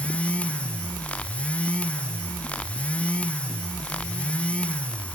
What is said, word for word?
(no speech)